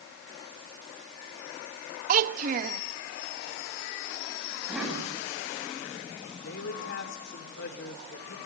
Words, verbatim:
Enter. Daily tasks and pleasures.